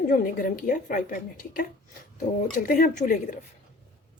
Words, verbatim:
जो हमने गर्म किया फ्राई पैन में, ठीक है। तो चलते हैं अब चूल्हे की तरफ।